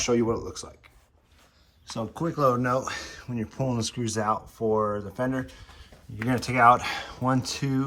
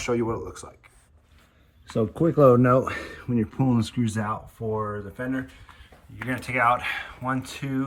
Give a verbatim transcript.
show you what it looks like. So quick little note, when you're pulling the screws out for the fender, you're gonna take out one, two,